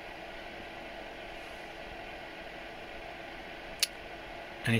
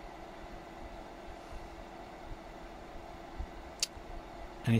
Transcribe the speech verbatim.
And